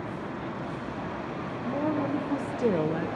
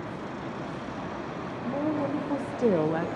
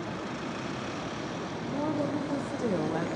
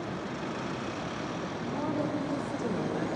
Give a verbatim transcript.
Still like